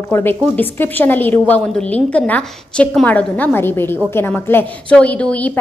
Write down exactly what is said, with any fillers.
ಕೊಡಬೇಕು. ಡಿಸ್ಕ್ರಿಪ್ಷನ್ ಅಲ್ಲಿ ಇರುವ ಒಂದು ಲಿಂಕ್ ಅನ್ನ ಚೆಕ್ ಮಾಡೋದನ್ನ ಮರಿಬೇಡಿ. ಓಕೆನಾ ಮಕ್ಕಳೇ? ಸೊ ಇದು ಈ